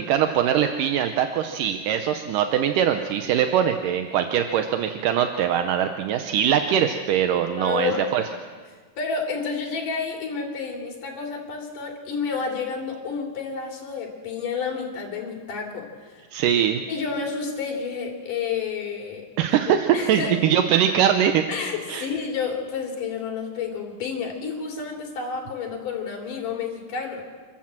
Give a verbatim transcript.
mexicano ponerle piña al taco, sí, esos no te mintieron, sí se le pone. En cualquier puesto mexicano te van a dar piña si la quieres, pero no es de a fuerza. Pero entonces yo llegué ahí y me pedí mis tacos al pastor y me va llegando un pedazo de piña en la mitad de mi taco. Sí. Y yo me asusté y dije, eh... yo pedí carne. Sí, yo, pues es que yo no los pedí con piña. Y justamente estaba comiendo con un amigo mexicano.